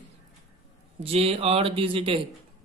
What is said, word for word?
जे odd digit आहेत